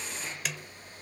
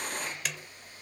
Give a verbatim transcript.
(no speech)